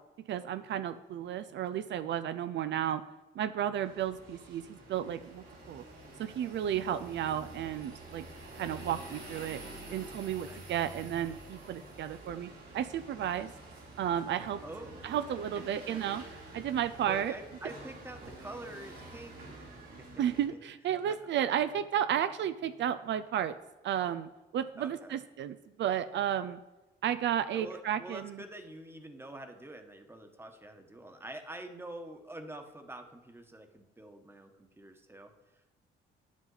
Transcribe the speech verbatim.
because I'm kind of clueless, or at least I was. I know more now. My brother builds P Cs. He's built like multiple, so he really helped me out and like kind of walked me through it and told me what to get, and then he put it together for me. I supervised. Um, I helped. Oh. I helped a little bit, you know. I did my part. I, I picked out the color. It's pink. Hey, listen. I picked out. I actually picked out my parts um, with with okay. assistance, but um, I got a well, Kraken. Well, it's good that you even know how to do it, and that your brother taught you how to do all that. I I know enough about computers that I could build my own computers too.